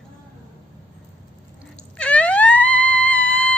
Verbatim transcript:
(no speech)